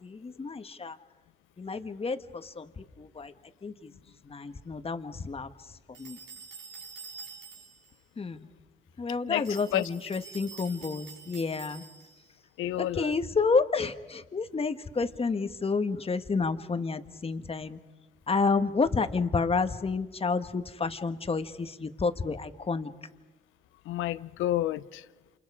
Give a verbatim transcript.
He- He's nice, sha. He might be weird for some people, but I, I think he's, he's nice. No, that one slaps for me. Well, that's a Next lot of question. interesting combos. Yeah. A whole lot. Okay, so this next question is so interesting and funny at the same time. Um, what are embarrassing childhood fashion choices you thought were iconic? My God.